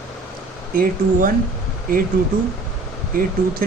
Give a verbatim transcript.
A twenty-one, A twenty-two, A twenty-three,